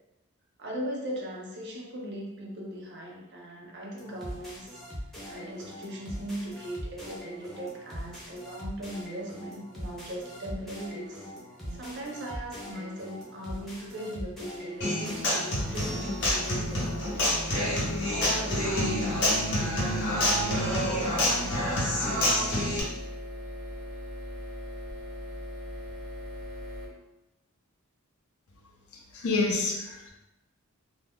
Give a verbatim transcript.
Otherwise, the transition could leave people behind, and I think governments and institutions need to treat e- edtech as a long term investment, not just temporary fix. Sometimes I ask myself, are we preparing the future generations to live with this technology? Or are we letting it become part of our daily life? Yes,